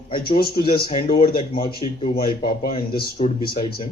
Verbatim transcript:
I chose to just hand over that mark sheet to my papa and just stood beside him.